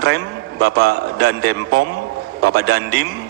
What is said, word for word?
Rem, Bapak Dandem Pom, Bapak Dandim,